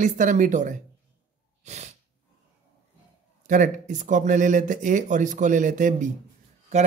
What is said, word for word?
इस तरह मीट हो रहे हैं, करेक्ट। इसको अपने ले लेते ए और इसको ले लेते हैं बी,